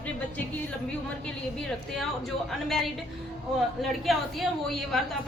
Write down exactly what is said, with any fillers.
अपने बच्चे की लंबी उम्र के लिए भी रखते हैं और जो अनमैरिड लड़कियां होती हैं वो ये बात